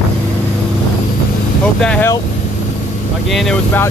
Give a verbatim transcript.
Hope that helped. Again, it was about